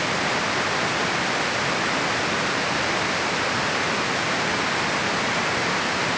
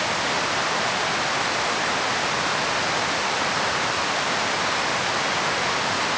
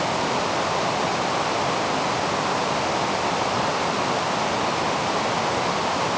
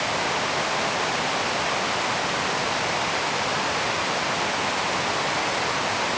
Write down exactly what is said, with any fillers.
(no speech)